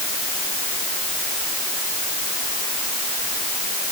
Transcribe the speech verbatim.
(no speech)